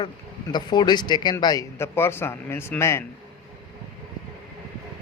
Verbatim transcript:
The food is taken by the person means man.